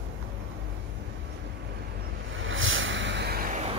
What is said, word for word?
(no speech)